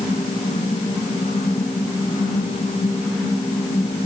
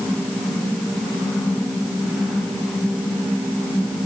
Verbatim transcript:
(no speech)